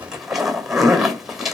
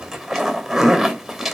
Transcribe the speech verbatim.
(no speech)